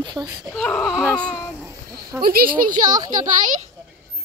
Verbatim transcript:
Was? Was? Was Und ich bin hier auch dabei.